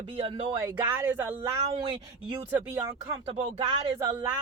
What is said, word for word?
be annoyed. God is allowing you to be uncomfortable. God is allowing